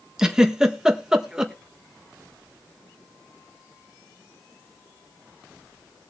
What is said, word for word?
(no speech)